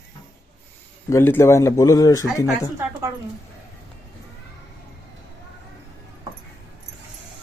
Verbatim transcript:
गल्लीतल्या बायांना बोलवलं सुट्टी आता.